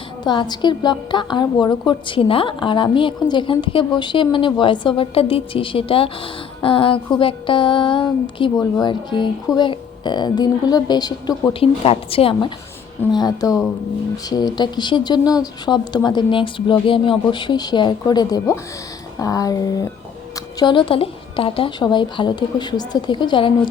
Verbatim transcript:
তো আজকের ব্লগটা আর বড় করছি না। আর আমি এখন যেখান থেকে বসে মানে ভয়েস ওভারটা দিচ্ছি সেটা খুব একটা কি বলবো আর কি, খুব দিনগুলো বেশ একটু কঠিন কাটছে আমার। তো সেটা কিসের জন্য সব তোমাদের নেক্সট ব্লগে আমি অবশ্যই শেয়ার করে দেব। আর চলো তাহলে টাটা, সবাই ভালো থেকো, সুস্থ থেকো। যারা